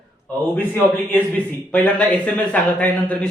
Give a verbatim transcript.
OBC oblique SBC, पहिल्यांदा S M L सांगत आहे, नंतर मी